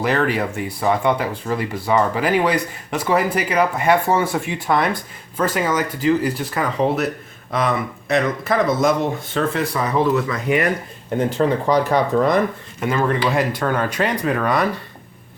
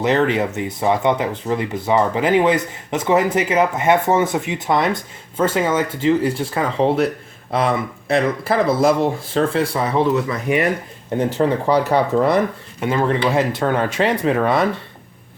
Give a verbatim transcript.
similarity of these, so I thought that was really bizarre. But anyways, let's go ahead and take it up. I have flown this a few times. First thing I like to do is just kind of hold it um, at a, kind of a level surface. So I hold it with my hand and then turn the quadcopter on, and then we're going to go ahead and turn our transmitter on.